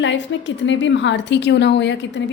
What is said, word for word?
life में कितने भी महारथी क्यों ना हो या कितने भी